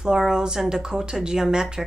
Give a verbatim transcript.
florals and Dakota Geometric